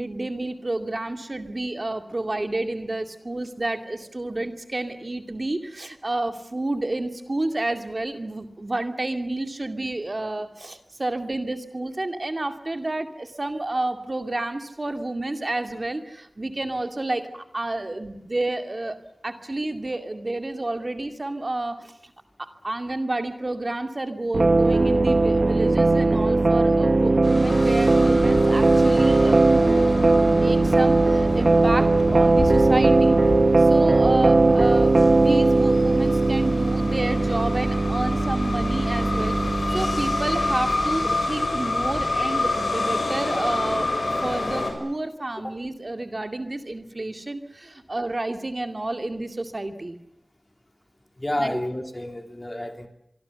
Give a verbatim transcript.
midday meal program should be uh, provided in the schools, that students can eat the uh, food in schools as well. One time meal should be uh, served in the schools, and and after that some uh, programs for women's as well. We can also like uh, they uh, actually they, there is already some uh, Anganwadi programs are go, going in the vi- villages and all for uh, wo- women, where women actually uh, make some impact on the society. So uh, uh, these wo- women can do their job and earn some money as well. So people have to think more and better uh, for the poor families uh, regarding this inflation uh, rising and all in the society. Yeah, you were saying that, uh, I think.